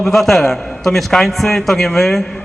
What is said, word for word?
Obywatele, to mieszkańcy, to nie my.